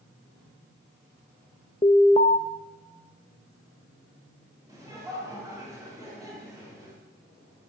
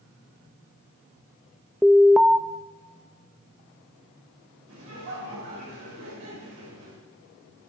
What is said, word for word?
(no speech)